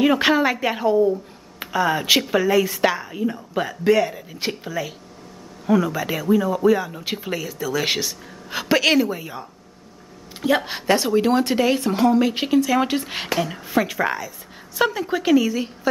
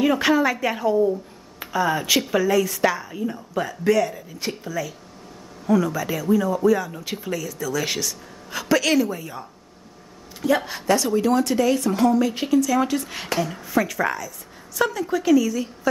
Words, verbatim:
You know, kind of like that whole uh, Chick-fil-A style, you know, but better than Chick-fil-A. I don't know about that. We know, we all know Chick-fil-A is delicious. But anyway, y'all. Yep, that's what we're doing today. Some homemade chicken sandwiches and French fries. Something quick and easy for